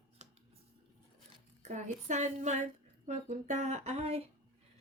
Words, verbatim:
Kahit saan man mapunta ay